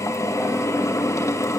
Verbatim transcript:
(no speech)